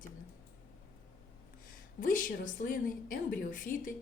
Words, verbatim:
Вищі рослини, ембріофіти